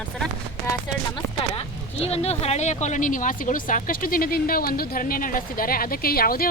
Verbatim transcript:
Sir ನಮಸ್ಕಾರ. ಈ ಒಂದು ಹರಳೆಯ ಕಾಲೋನಿ ನಿವಾಸಿಗಳು ಸಾಕಷ್ಟು ದಿನದಿಂದ ಒಂದು ಧರಣಿಯನ್ನು ನಡೆಸಿದ್ದಾರೆ. ಅದಕ್ಕೆ ಯಾವುದೇ